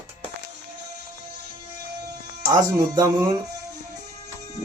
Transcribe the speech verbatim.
आज मुद्दा म्हणून